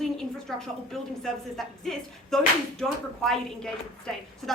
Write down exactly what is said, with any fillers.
infrastructure or building services that exist, those things don't require you to engage with the state. So